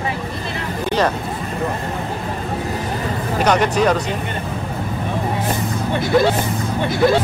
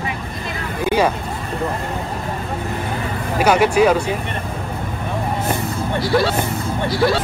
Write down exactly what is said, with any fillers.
Iya, itu. Ini kaget sih harusnya.